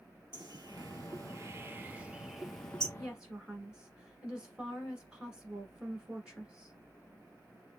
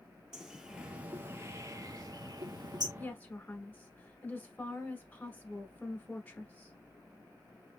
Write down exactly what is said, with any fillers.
Yes, Your Highness. And as far as possible from the fortress.